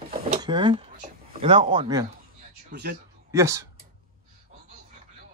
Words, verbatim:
Okay. And now on, yeah. Push it? Yes.